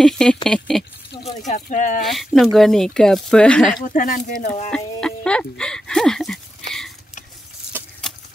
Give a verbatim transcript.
Nunggu nih kabar. Nunggu nih kabar. Aku tenan kene wae.